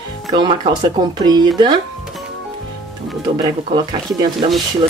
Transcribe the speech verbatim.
com uma calça comprida. Então vou dobrar e vou colocar aqui dentro da mochila